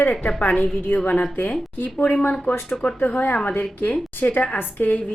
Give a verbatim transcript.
একটা পানি ভিডিও বানাতে কি পরিমাণ কষ্ট করতে হয় আমাদেরকে সেটা আজকে এই